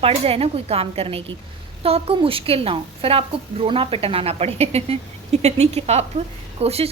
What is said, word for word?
पड़ जाए ना कोई काम करने की तो आपको मुश्किल ना हो, फिर आपको रोना पिटना ना पड़े यानी कि आप कोशिश